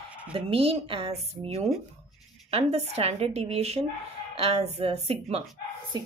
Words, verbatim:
the mean as mu and the standard deviation as uh, sigma.